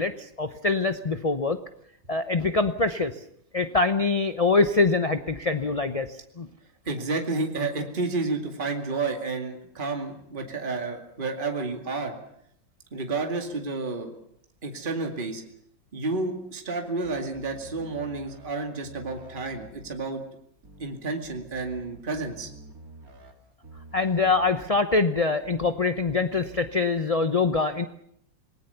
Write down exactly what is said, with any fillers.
minutes of stillness before work, uh, it becomes precious. A tiny oasis in a hectic schedule, I guess. Exactly, uh, it teaches you to find joy and calm what, uh, wherever you are, regardless to the external pace. You start realizing that slow mornings aren't just about time; it's about intention and presence. And uh, I've started uh, incorporating gentle stretches or yoga in,